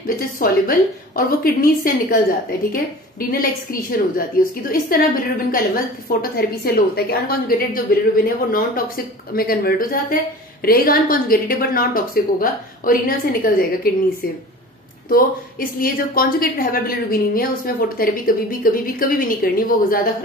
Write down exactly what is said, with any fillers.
Which is soluble और वो kidney से निकल जाता है, ठीक है, रीनल एक्सक्रीशन हो जाती है उसकी। तो इस तरह बिलिरुबिन का लेवल फोटोथेरेपी से लो होता है कि अनकॉन्जुगेटेड जो बिलिरुबिन है वो नॉन टॉक्सिक में कन्वर्ट हो जाता है, रहेगा अनकॉन्जुगेटेड बट नॉन टॉक्सिक होगा और रीनल से निकल जाएगा किडनी से। तो इसलिए जो कॉन्जुगेटेड हाइपरबिलिरुबिनेमिया है उसमें फोटोथेरेपी कभी भी कभी भी कभी भी नहीं करनी, वो ज्यादा